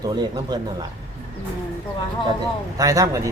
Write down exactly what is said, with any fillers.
ตัวเลขน้ำเพลินนั่นแหละเพราะว่าห้องถ่ายทำกัน